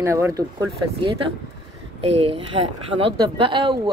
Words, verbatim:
هنا برضو الكلفه زياده. آه هنضف بقى